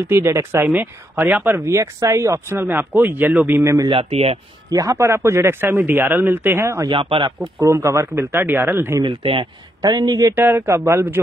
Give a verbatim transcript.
Z x आई में, और यहाँ पर वी एक्स आई ऑप्शनल में आपको येलो बीम में मिल जाती है। यहाँ पर आपको जेड एक्स आई में डी आर एल मिलते हैं और यहाँ पर आपको क्रोम का वर्क मिलता है, डी आर एल नहीं मिलते हैं। टर्न इंडिकेटर का बल्ब जो